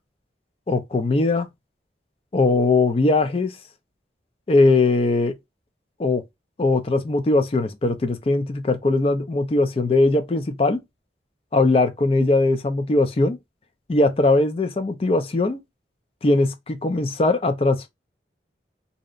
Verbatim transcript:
o comida, o viajes, eh, o, o otras motivaciones, pero tienes que identificar cuál es la motivación de ella principal, hablar con ella de esa motivación y a través de esa motivación tienes que comenzar a, tras-